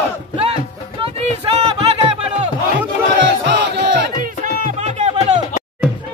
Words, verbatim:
चौधरी साहब आगे बढ़ो, हम तुम्हारे साथ हैं।